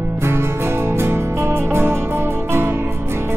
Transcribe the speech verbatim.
(no speech)